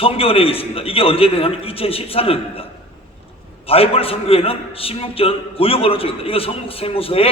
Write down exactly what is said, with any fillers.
성경에 있습니다. 이게 언제 되냐면 이천십사 년입니다. 바이블 성교회는 십육 전 구역 언어적입니다. 이거 성북세무서에